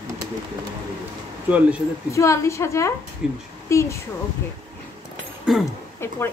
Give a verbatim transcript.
চুয়াল্লিশ হাজার তিনশো। ওকে, এরপরে